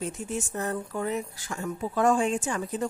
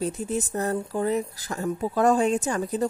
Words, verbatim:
মেথি দিয়ে স্নান করে শ্যাম্পু করা হয়ে গেছে। আমি কিন্তু